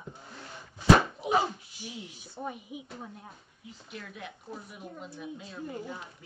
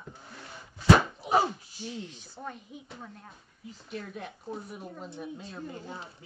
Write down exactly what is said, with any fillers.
Oh, jeez. Oh, I hate doing that. You scared that poor little one that may or may not be.